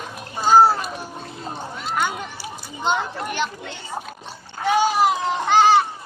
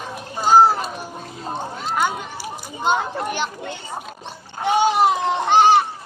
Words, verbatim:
I'm going to block this.